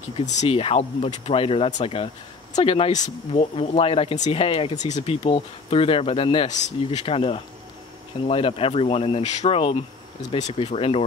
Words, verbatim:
You can see how much brighter. That's like a, it's like a nice light. I can see, hey, I can see some people through there. But then this, you just kind of can light up everyone. And then strobe is basically for indoor.